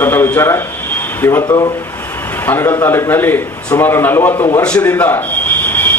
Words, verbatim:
ಅಂತ ವಿಚಾರ ಇವತ್ತು ಹಾನಗಲ್ ತಾಲೂಕಿನಲ್ಲಿ ಸುಮಾರು ನಲವತ್ತು ವರ್ಷದಿಂದ